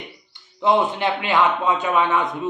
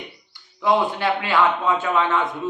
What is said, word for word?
तो उसने अपने हाथ पांव चबाना शुरू